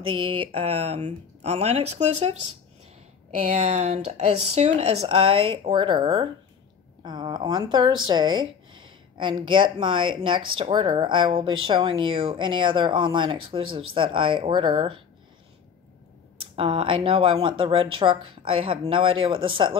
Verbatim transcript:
the um, online exclusives. And as soon as I order uh, on Thursday and get my next order, I will be showing you any other online exclusives that I order. Uh, I know I want the red truck. I have no idea what the set looks like.